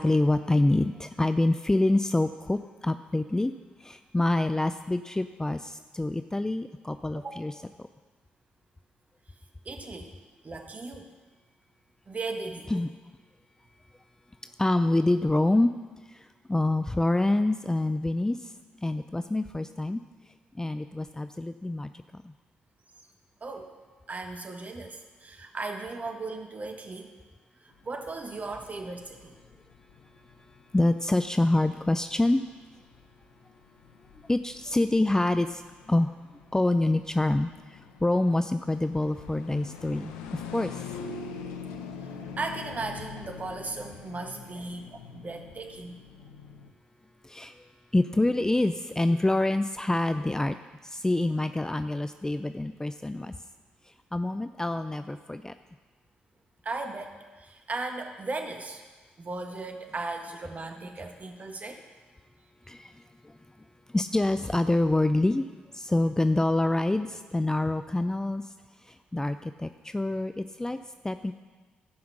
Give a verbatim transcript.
what I need. I've been feeling so cooped up lately. My last big trip was to Italy a couple of years ago. Italy, lucky you. Where did you? Um, we did Rome, uh, Florence, and Venice, and it was my first time, and it was absolutely magical. Oh, I'm so jealous. I dream of going to Italy. What was your favorite city? That's such a hard question. Each city had its oh, own unique charm. Rome was incredible for the history, of course. I can imagine the Colosseum must be breathtaking. It really is, and Florence had the art. Seeing Michelangelo's David in person was a moment I'll never forget. I bet. And Venice, was it as romantic as people say? It's just otherworldly. So, gondola rides, the narrow canals, the architecture, it's like stepping